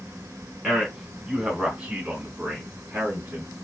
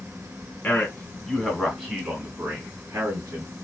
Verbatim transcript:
Eric, you have Rakheed on the brain. Harrington,